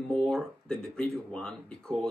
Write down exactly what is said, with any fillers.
more than the previous one because